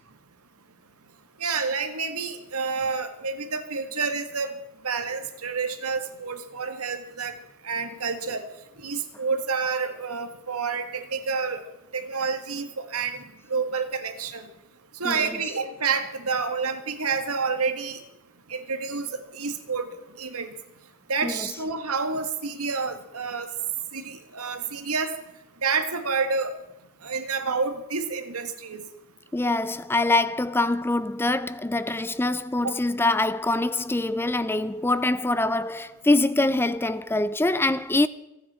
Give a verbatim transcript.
Yeah, like maybe uh, maybe the future is the balanced traditional sports for health the, and culture. Esports are uh, for technical technology for, and global connection. So I agree. Yes. In fact, the Olympic has already introduced esport events that Yes. show how serious uh, seri- uh, serious that's about uh, in about these industries. Yes, I like to conclude that the traditional sports is the iconic, stable, and important for our physical health and culture, and it